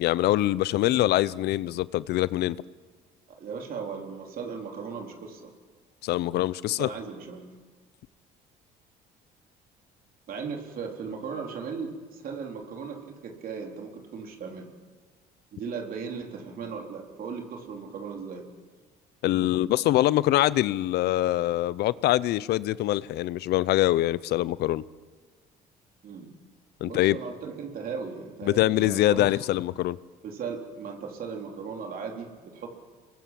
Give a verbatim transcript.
يعني من اول البشاميل ولا عايز منين بالظبط؟ ابتدي لك منين؟ يا باشا هو سلق المكرونه مش قصه. سلق المكرونه مش بس انا قصه. عايز البشاميل، مع ان في في المكرونه بشاميل سلق المكرونه في ايد كاكايه انت ممكن تكون مش فاهمها، دي اللي هتبين لي انت فاهمان ولا لا. فقول لي بتسلق المكرونه ازاي؟ ال- بص والله المكرونه عادي، ال- آه، بحط عادي شويه زيت وملح، يعني مش بعمل حاجه قوي يعني في سلق المكرونه. مم. انت بص انا ايه قلت لك انت هاوي، انت هاوي بتعمل ايه زياده يعني في سلق المكرونه؟ في سلق، ما انت في سلق المكرونه العادي بتحط